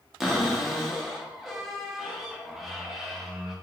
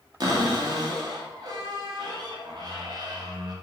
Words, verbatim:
(no speech)